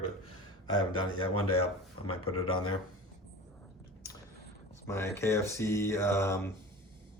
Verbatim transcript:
But I haven't done it yet. One day I'll, I might put it on there. It's my K F C um,